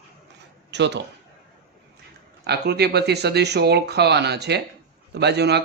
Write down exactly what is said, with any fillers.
ચોથો, આકૃતિ પરથી સદિશો ઓળખાવાના છે. તો બાજુનો